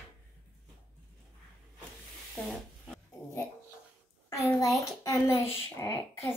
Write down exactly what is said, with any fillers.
I like Emma's shirt because